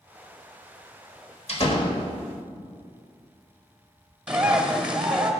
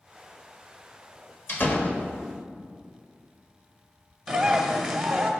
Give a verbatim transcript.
(no speech)